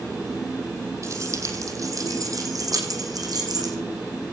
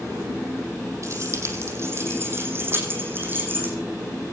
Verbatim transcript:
(no speech)